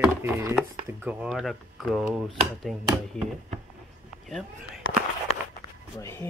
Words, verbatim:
There is the guard that goes, I think, right here. Yep, right here.